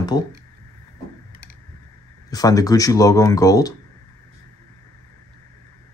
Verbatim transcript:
You find the Gucci logo in gold.